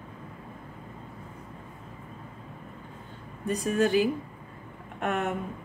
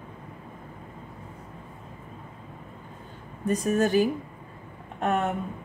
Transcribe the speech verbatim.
This is a ring. Um,